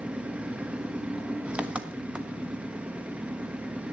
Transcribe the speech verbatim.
(no speech)